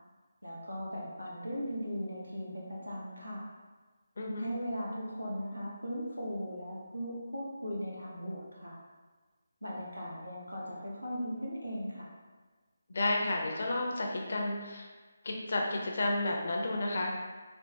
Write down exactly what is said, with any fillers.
แล้วก็แบ่งปันเรื่องดีๆในทีมเป็นประจำค่ะอือฮึให้เวลาทุกคนนะคะฟื้นฟูและพูดพูดคุยในทางบวกค่ะบรรยากาศเนี่ยก็จะค่อยๆดีขึ้นเองค่ะ ได้ค่ะเดี๋ยวจะลองจัดกิจกรรมกิจจัดกิจกรรมแบบนั้นดูนะคะ